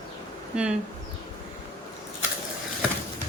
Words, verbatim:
ம்